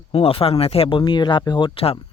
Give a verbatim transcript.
หัวฟังนะแทบบ่มีเวลาไปโฮดซ้ำ